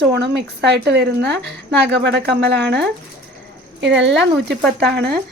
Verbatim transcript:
സ്റ്റോണും മിക്സായിട്ട് വരുന്ന നാഗപട കമ്മലാണ്. ഇതെല്ലാം നൂറ്റിപ്പത്താണ്.